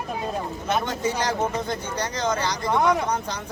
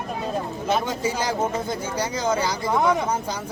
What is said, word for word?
लगभग तीन लाख वोटों से जीतेंगे और यहाँ के जो वर्तमान सांसद